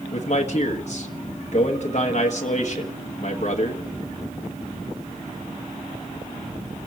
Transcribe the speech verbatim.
with my tears. Go into thine isolation, my brother.